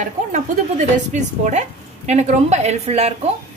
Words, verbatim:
இருக்கும். நான் புது புது ரெசிபிஸ் போட எனக்கு ரொம்ப ஹெல்ப்ஃபுல்லா இருக்கும்.